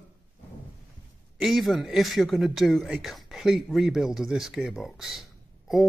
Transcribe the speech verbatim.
even if you're going to do a complete rebuild of this gearbox, all